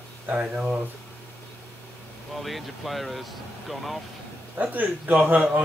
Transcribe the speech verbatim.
that I know of. Well, the injured player has gone off. That did go her